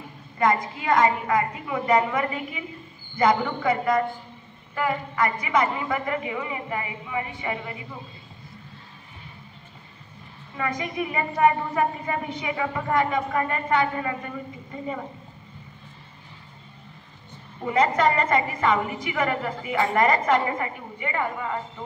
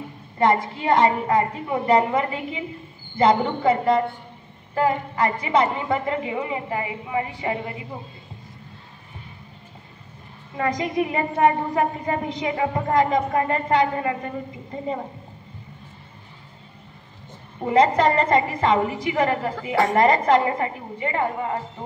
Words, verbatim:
राजकीय आणि आर्थिक मुद्द्यांवर देखील जागरूक करतात. तर आजचे बातमीपत्र घेऊन येत आहे माझी शर्वरी भोगले. नाशिक जिल्ह्यात काल दुचाकीच्या भीषण अपघात अपघातात सात जणांचा मृत्यू. धन्यवाद. उन्हात चालण्यासाठी सावलीची गरज असते, अंधारात चालण्यासाठी उजेड हवा असतो.